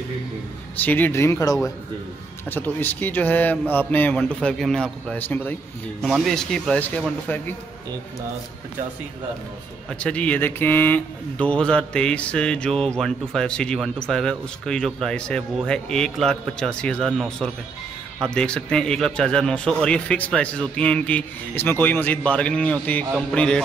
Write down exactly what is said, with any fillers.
C D dream खड़ा हुआ है। अच्छा, तो इसकी जो है आपने वन टू फाइव की हमने आपको प्राइस नहीं बताई। नुमान भाई, इसकी प्राइस क्या है वन टू फाइव की? एक लाख पचासी हज़ार नौ सौ। अच्छा जी, ये देखें दो हज़ार तेईस जो वन टू फाइव सी जी वन टू फाइव है उसकी जो प्राइस है वो है एक लाख पचासी हज़ार नौ सौ रुपये। आप देख सकते हैं एक लाख पचास हज़ार नौ सौ, और ये फ़िक्स प्राइसेस होती हैं इनकी, इसमें कोई मज़ीद बार्गेनिंग नहीं होती, कंपनी रेट